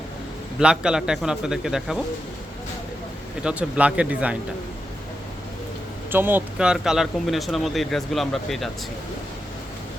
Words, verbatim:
Black কালারটা এখন আপনাদেরকে দেখাবো। এটা হচ্ছে ব্ল্যাকের ডিজাইনটা, চমৎকার কালার কম্বিনেশনের মধ্যে এই ড্রেসগুলো আমরা পেয়ে যাচ্ছি।